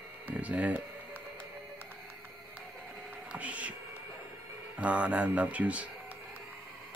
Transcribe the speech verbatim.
There's it. Oh, shit. Ah, oh, not enough juice.